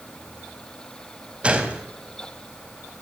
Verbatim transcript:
(no speech)